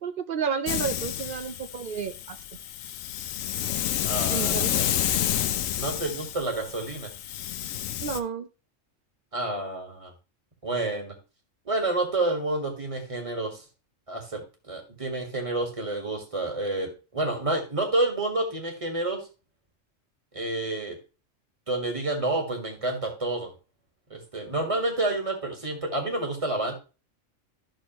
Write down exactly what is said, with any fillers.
porque pues la banda y el reggaetón se dan un poco de asco. Ah, ¿no te gusta la gasolina? No. Ah, bueno. Bueno, no todo el mundo tiene géneros, acepta, tienen géneros que les gusta. Eh, bueno, no, hay- no todo el mundo tiene géneros eh, donde digan, no, pues me encanta todo. Este, normalmente hay una, pero siempre, a mí no me gusta la banda.